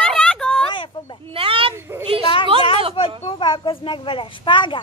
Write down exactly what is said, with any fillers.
Rágó! Várja, fog be! Nem! Spágát, vagy próbálkozz meg vele. Spágát!